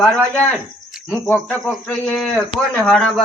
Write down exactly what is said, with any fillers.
બાર વાગ્યા હું પોકતા પોકતો એ કોને હાડા